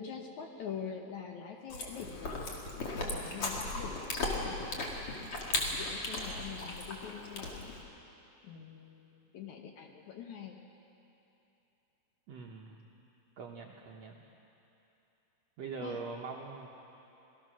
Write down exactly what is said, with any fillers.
Transporter là lái xe đã để người ta thử xem là anh làm một cái phim lẻ. Ừm, phim lẻ điện ảnh vẫn hay. Ừm, công nhận, công nhận. Bây Mà giờ mong